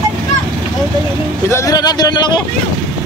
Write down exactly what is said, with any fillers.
Bisa tiran, tiran lang ako.